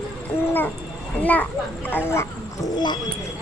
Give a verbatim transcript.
La, la, la, la.